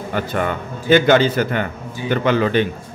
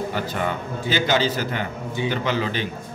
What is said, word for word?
अच्छा, एक गाड़ी से थे, ट्रिपल लोडिंग।